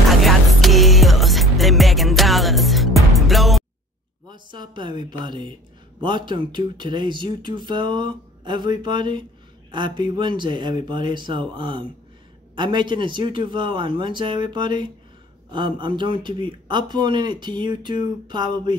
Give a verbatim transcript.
I got the skills, they making dollars. Blow. What's up, everybody? Welcome to today's YouTube video, everybody. Happy Wednesday, everybody. So, um, I'm making this YouTube video on Wednesday, everybody. Um, I'm going to be uploading it to YouTube probably